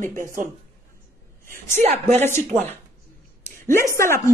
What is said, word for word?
des personnes. Si la guerre est sur toi là, laisse ça la